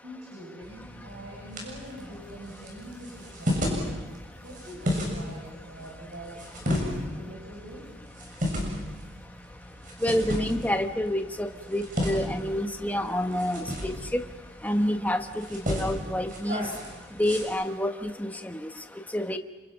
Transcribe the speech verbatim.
Well, the main character wakes up with uh, amnesia on a spaceship and he has to figure out why he's there and what his mission is. It's a